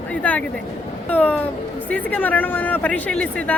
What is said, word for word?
ಇದಾಗಿದೆ. C C ಕ್ಯಾಮರಾವನ್ನು ಪರಿಶೀಲಿಸಿದ